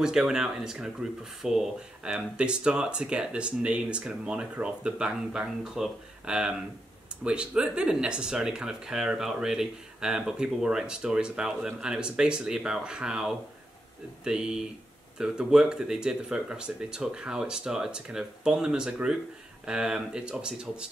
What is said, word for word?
was going out in this kind of group of four, um, they start to get this name, this kind of moniker of the Bang Bang Club, um, which they didn't necessarily kind of care about really, um, but people were writing stories about them, and it was basically about how the, the the work that they did, the photographs that they took, how it started to kind of bond them as a group. Um, it's obviously told the